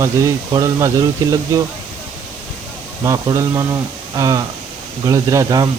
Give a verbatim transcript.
જરૂર ખોડલમાં જરૂરથી લખજો. માં ખોડલમાંનું આ ગળધરા ધામ